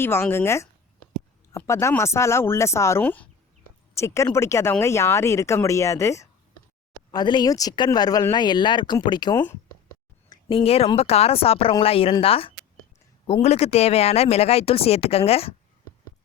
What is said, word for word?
வாங்குங்க, அப்போ தான் மசாலா உள்ளே சாரும். சிக்கன் பிடிக்காதவங்க யாரும் இருக்க முடியாது. அதுலேயும் சிக்கன் வறுவல்னால் எல்லாருக்கும் பிடிக்கும். நீங்கள் ரொம்ப காரம் சாப்பிட்றவங்களா இருந்தால் உங்களுக்கு தேவையான மிளகாய்த்தூள் சேர்த்துக்கங்க.